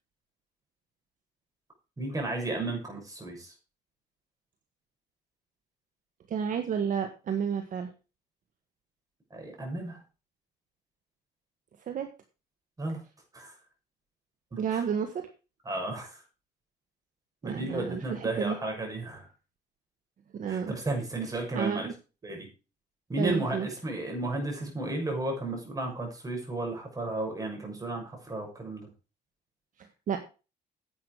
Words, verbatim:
مين كان عايز يأمم قناة السويس؟ كان عايز ولا أممها فعلا؟ يأممها. السادات. غلط. جمال عبد الناصر. اه ما دي اللي ودتنا في داهية الحركة دي. طب استني استني سؤال كمان معلش بالي. مين المهندس اسمه المهندس اسمه ايه اللي هو كان مسؤول عن قناة السويس وهو اللي حفرها يعني كان مسؤول عن حفرها والكلام ده؟ لا